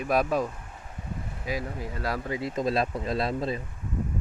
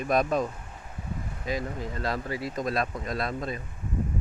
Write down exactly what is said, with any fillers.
Ibabaw. Ayan o, may alambre dito. Wala pang alambre o.